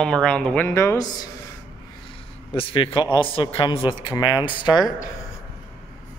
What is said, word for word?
Around the windows. This vehicle also comes with command start.